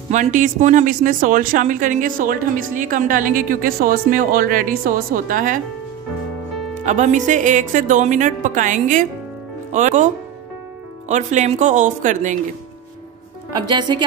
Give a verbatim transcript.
One teaspoon हम इसमें salt शामिल करेंगे। सॉल्ट हम इसलिए कम डालेंगे क्योंकि सॉस में ऑलरेडी सॉस होता है। अब हम इसे एक से दो मिनट पकाएंगे और को और फ्लेम को ऑफ कर देंगे। अब जैसे कि